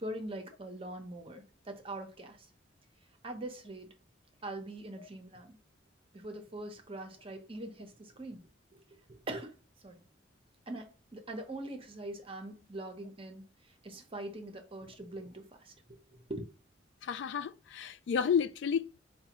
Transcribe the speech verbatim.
purring like a lawnmower that's out of gas. At this rate, I'll be in a dreamland before the first grass stripe even hits the screen. Sorry. And, I, and the only exercise I'm logging in is fighting the urge to blink too fast. Hahaha, you're literally